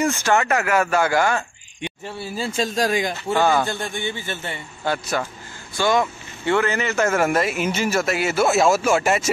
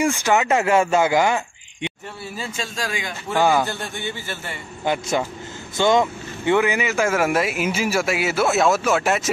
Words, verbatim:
Start आगाದಾಗ जब engine चलता रहेगा पूरा दिन चलता है तो ये भी चलता है। अच्छा, सो ಇವ್ರು ಏನ್ ಹೇಳ್ತಾ ಇದಾರೆ ಅಂದ್ರೆ ಇಂಜಿನ್ ಜೊತೆಗೆ ಇದು ಯಾವತ್ತೂ ಅಟ್ಯಾಚ್